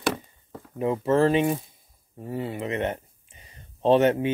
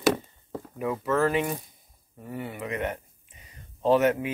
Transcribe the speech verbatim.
No burning. Mm, look at that. All that meat.